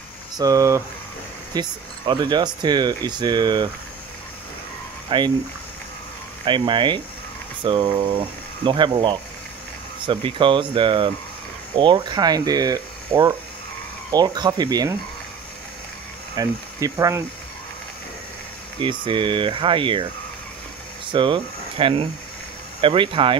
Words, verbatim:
So this adjust is uh, I I made so no have a lock. So because the all kind of all all coffee bean and different is uh, higher, so can every time